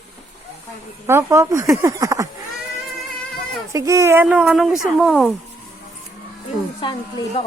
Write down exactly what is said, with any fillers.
Hop, hop. Sige, ano, anong gusto mo? Yung sunflower.